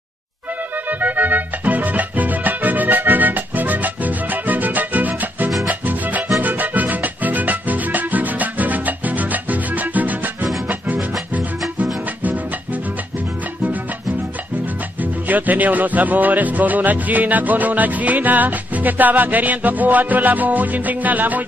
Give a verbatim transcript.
Yo tenía unos amores con una china, con una china, que estaba queriendo a cuatro, la muy indigna, la muy